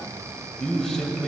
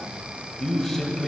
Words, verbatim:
You simply